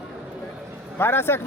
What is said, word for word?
Vai na sequência.